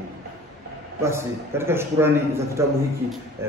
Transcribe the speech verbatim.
Basi katika shukurani za kitabu hiki eh,